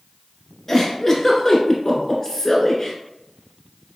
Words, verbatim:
I know, silly.